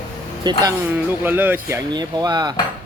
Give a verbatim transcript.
ที่ตั้งลูกโรลเลอร์เฉียงอย่างนี้เพราะว่า